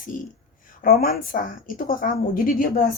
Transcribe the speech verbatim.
romansa itu ke kamu. Jadi dia bahas